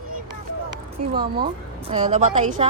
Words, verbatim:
Iwa mo? Ayun, nabatay siya.